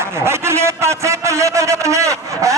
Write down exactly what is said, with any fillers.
itu lihat Pak, saya lihat